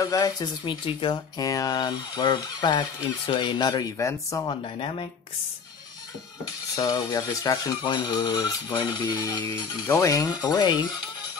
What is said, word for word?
Hello guys, this is me Chica, and we're back into another event song on Dynamics. So we have Distraction Point, who's going to be going away